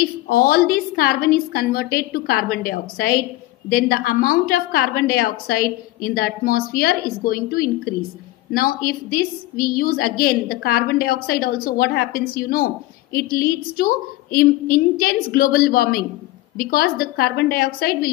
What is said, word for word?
If all this carbon is converted to carbon dioxide, then the amount of carbon dioxide in the atmosphere is going to increase. Now, if this we use again, the carbon dioxide also, what happens, you know, it leads to intense global warming, because the carbon dioxide will